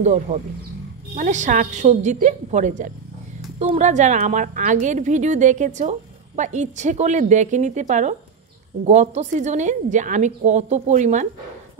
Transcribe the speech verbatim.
সুন্দর হবে, মানে শাক সবজিতে ভরে যাবে। তোমরা যারা আমার আগের ভিডিও দেখেছো বা ইচ্ছে করলে দেখে নিতে পারো, গত সিজনে যে আমি কত পরিমাণ